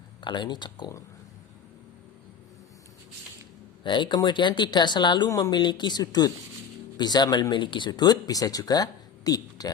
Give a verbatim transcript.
Kalau ini cekung. Baik, kemudian tidak selalu memiliki sudut. Bisa memiliki sudut, bisa juga tidak.